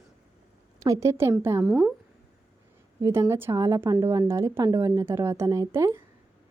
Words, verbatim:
అయితే తెంపాము. ఈ విధంగా చాలా పండు వండాలి. పండు వండిన తర్వాతనైతే